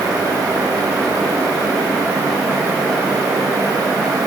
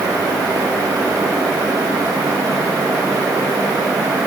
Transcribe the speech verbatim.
(no speech)